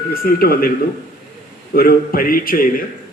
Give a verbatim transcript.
result വന്നിരുന്നു ഒരു പരീക്ഷയിൽ